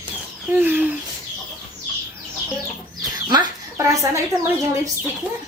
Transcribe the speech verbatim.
Mah, perasaan kita mulai jeung lipstiknya.